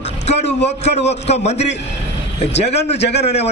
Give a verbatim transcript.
ఒక్కడు ఒక్కడు ఒక్క మంత్రి జగన్ను జగన్ అనేవారు